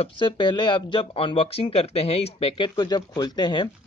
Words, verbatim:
सबसे पहले आप जब अनबॉक्सिंग करते हैं, इस पैकेट को जब खोलते हैं